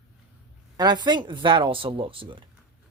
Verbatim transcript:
And I think that also looks good.